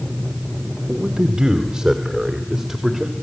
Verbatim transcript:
What they do, said Perry, is to project